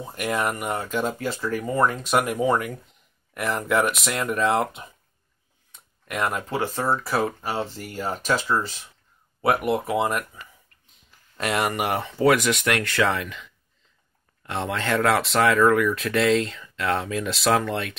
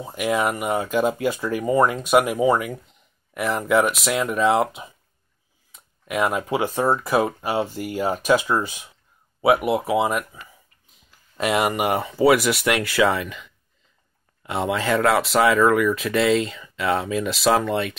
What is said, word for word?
and uh, got up yesterday morning, Sunday morning, and got it sanded out. And I put a third coat of the uh, Testors Wet Look on it. And uh, boy, does this thing shine. Um, I had it outside earlier today um, in the sunlight.